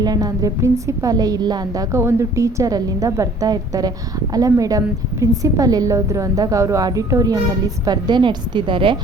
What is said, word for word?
ಇಲ್ಲ ಅಂದರೆ ಪ್ರಿನ್ಸಿಪಾಲೇ ಇಲ್ಲ ಅಂದಾಗ ಒಂದು ಟೀಚರ್ ಅಲ್ಲಿಂದ ಬರ್ತಾ ಇರ್ತಾರೆ. ಅಲ್ಲ ಮೇಡಮ್ ಪ್ರಿನ್ಸಿಪಾಲ್ ಎಲ್ಲೋದ್ರು ಅಂದಾಗ ಅವರು ಆಡಿಟೋರಿಯಂನಲ್ಲಿ ಸ್ಪರ್ಧೆ ನಡೆಸ್ತಿದ್ದಾರೆ